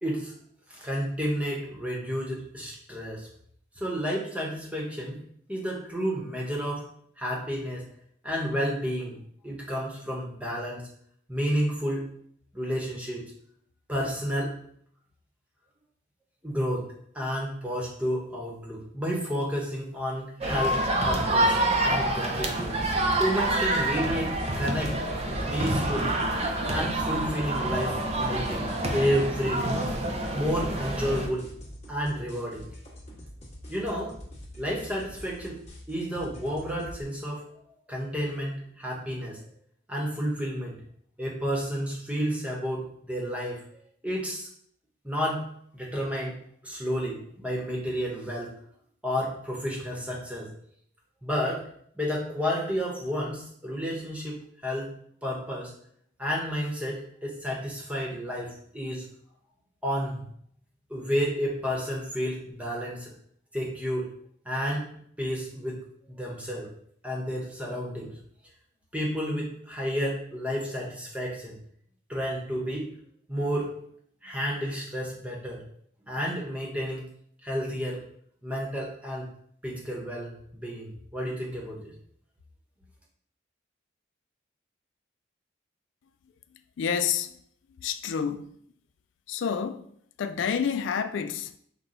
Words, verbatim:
It's contaminate reduced stress. So life satisfaction is the true measure of happiness and well-being. It comes from balance, meaningful relationships, personal growth and positive outlook. By focusing on health, purpose, and gratitude, humans can really connect peaceful and fulfilling life, making every more enjoyable and rewarding. You know, life satisfaction is the overall sense of contentment, happiness, and fulfillment a person feels about their life. It's not determined slowly by material wealth or professional success, but by the quality of one's relationship, health, purpose, and mindset. A satisfied life is on where a person feels balanced, secure, and peace with themselves and their surroundings. People with higher life satisfaction tend to be more handle stress better and maintaining healthier mental and physical well-being. What do you think about this? Yes, it's true. So, the daily habits